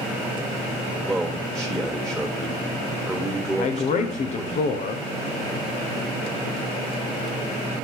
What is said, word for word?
Well, she added sharply. Her room door I greatly deplore